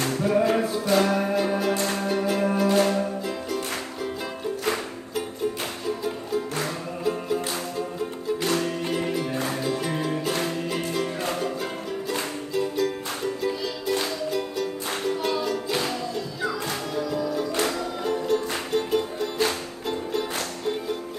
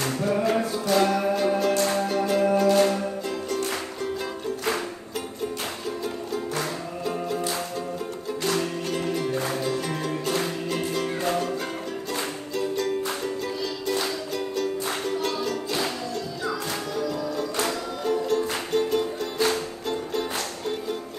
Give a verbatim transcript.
(no speech)